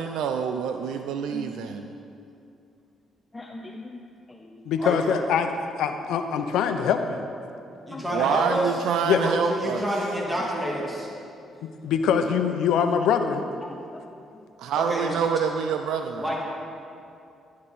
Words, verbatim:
know what we believe in. Because I, I, I'm trying to help you. You're trying Why to help are you trying yeah, to help You're us? trying to indoctrinate us. Because you, you are my brother. How do we know that we're your brother? Like,